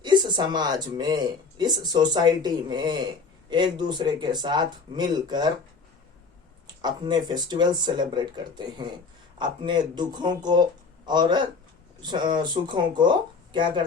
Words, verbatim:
इस समाज में, इस सोसाइटी में एक दूसरे के साथ मिलकर अपने फेस्टिवल सेलिब्रेट करते हैं, अपने दुखों को और सुखों को क्या करते